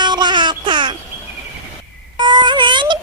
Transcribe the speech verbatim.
रहा था। रोहन